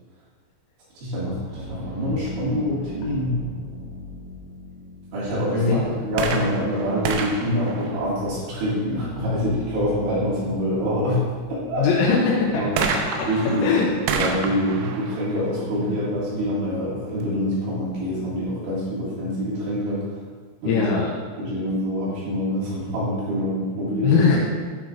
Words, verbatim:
Siamo sciolti. Weil ich halt auch gefragt habe, ja, können wir dann alle legitim auch noch abends was trinken? Weißt du, die kaufen halt aus dem Müll auf. Ja, die Getränke ausprobieren, also die haben ja in den Supermarkets haben die auch ganz viele fancy Getränke. Ja. Und so habe ich immer ein bisschen Abend genommen, probiert.